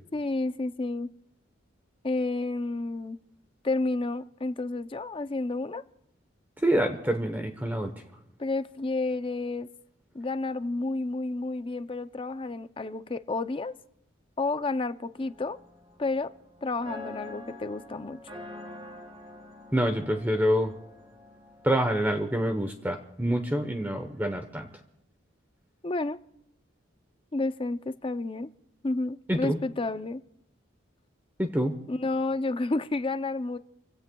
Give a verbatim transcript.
Sí, sí, sí. Em, termino entonces yo haciendo una. Sí, dale, termina ahí con la última. ¿Prefieres ganar muy, muy, muy bien, pero trabajar en algo que odias? ¿O ganar poquito, pero trabajando en algo que te gusta mucho? No, yo prefiero trabajar en algo que me gusta mucho y no ganar tanto. Bueno, decente, está bien. Ujú, ¿Y tú? respetable. ¿Y tú? No, yo creo que ganar mucho.